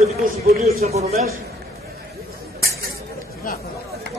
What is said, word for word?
του Συμβουλίου στις απονομές.